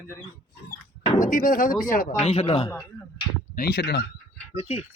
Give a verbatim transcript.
ਨਹੀਂ ਛੱਡਣਾ ਨਹੀਂ ਛੱਡਣਾ